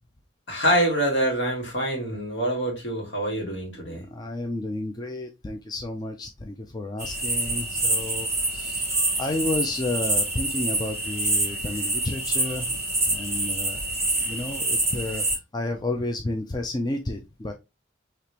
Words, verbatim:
Hi, brother. I'm fine. What about you? How are you doing today? I am doing great. Thank you so much. Thank you for asking. So, I was uh, thinking about the Tamil literature, and uh, you know, it. Uh, I have always been fascinated by